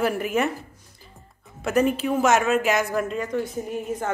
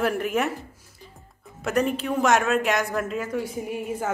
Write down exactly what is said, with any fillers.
बन रही है, पता नहीं क्यों बार बार गैस बन रही है, तो इसीलिए ये ज़्यादा